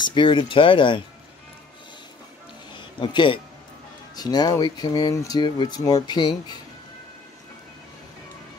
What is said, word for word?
Spirit of tie-dye. Okay, so now we come into it with some more pink.